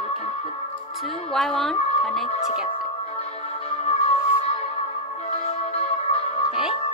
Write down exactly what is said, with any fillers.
You can put two white one connect together. Okay.